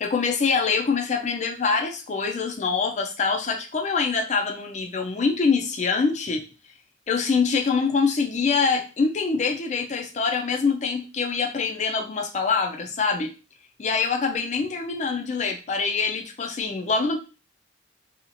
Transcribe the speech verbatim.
eu comecei a ler, eu comecei a aprender várias coisas novas, tal, só que como eu ainda estava num nível muito iniciante, eu sentia que eu não conseguia entender direito a história ao mesmo tempo que eu ia aprendendo algumas palavras, sabe? E aí eu acabei nem terminando de ler, parei ele, tipo assim, logo no